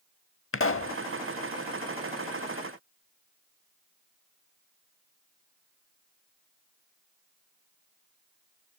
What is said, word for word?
(no speech)